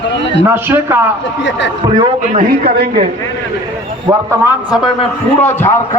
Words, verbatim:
नशे का प्रयोग नहीं करेंगे। वर्तमान समय में पूरा झारखंड